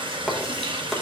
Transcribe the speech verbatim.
(no speech)